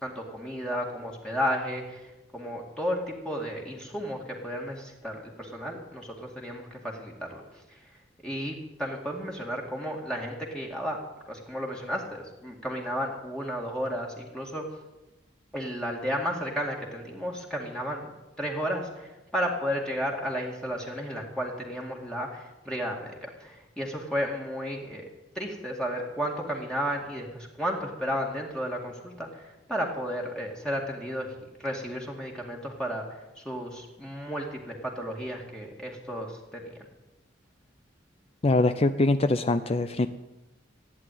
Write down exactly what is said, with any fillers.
tanto comida como hospedaje, como todo el tipo de insumos que puedan necesitar el personal, nosotros teníamos que facilitarlo. Y también podemos mencionar cómo la gente que llegaba, así como lo mencionaste, caminaban una o dos horas, incluso en la aldea más cercana que atendimos caminaban tres horas para poder llegar a las instalaciones en las cuales teníamos la brigada médica. Y eso fue muy eh, triste saber cuánto caminaban y después cuánto esperaban dentro de la consulta para poder eh, ser atendidos y recibir sus medicamentos para sus múltiples patologías que estos tenían. La verdad es que es bien interesante, definitivamente.